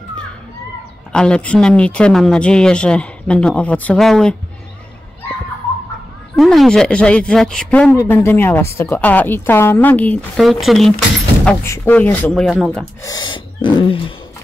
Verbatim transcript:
Ale przynajmniej te mam nadzieję, że będą owocowały. No i że, że, że jakieś plony będę miała z tego. A i ta Maggi tutaj, czyli... Auć, o Jezu, moja noga.